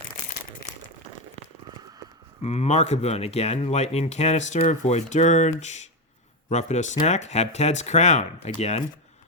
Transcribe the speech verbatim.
Markaboon again. Lightning Canister, Void Dirge, Rapido Snack, Habtad's Crown again.